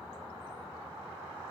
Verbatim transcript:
(no speech)